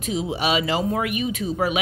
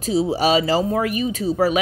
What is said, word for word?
YouTube, uh, no more YouTube, or let